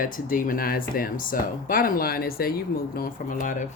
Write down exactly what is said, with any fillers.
to demonize them. So bottom line is that you've moved on from a lot of